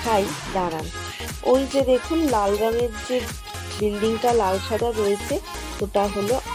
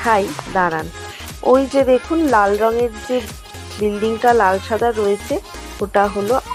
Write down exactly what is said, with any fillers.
দেখাই দাঁড়ান। ওই যে দেখুন লাল রঙের যে বিল্ডিংটা লাল সাদা রয়েছে ওটা হলো